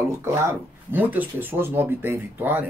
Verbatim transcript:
Claro, muitas pessoas não obtêm vitória